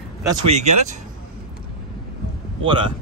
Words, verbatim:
That's where you get it. What a